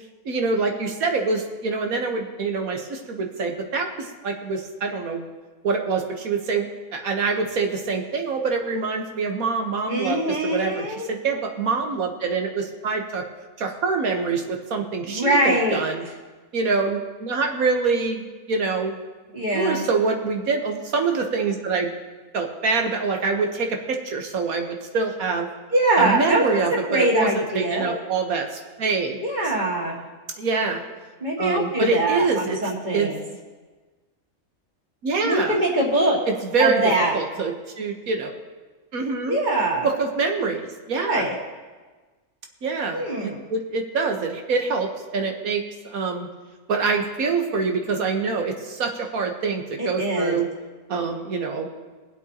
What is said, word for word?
You know, like you said, it was, you know, and then I would, you know, my sister would say, but that was like it was, I don't know what it was, but she would say, and I would say the same thing, oh, but it reminds me of mom, mom loved this or whatever. And she Mhm. said, yeah, but mom loved it, and it was tied to to her memories with something she had Right. done, you know, not really, you know, really. Yeah. So what we did, some of the things that I felt bad about, like I would take a picture so I would still have a Yeah, that memory of was a it, but it great wasn't taking idea. up all that space. Yeah. Yeah, Maybe I'll um, but do it that is, on it's some it's things. We could yeah, make a book it's of very that. difficult to to, you know mhm, Yeah. book of memories, yeah. Right. Yeah, it Hmm. it it does, it it helps, and it makes, um but I feel for you because I know it's such a hard thing to It go is. through, um, you know